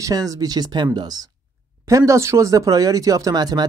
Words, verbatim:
which is PEMDAS. PEMDAS shows the priority of the mathematics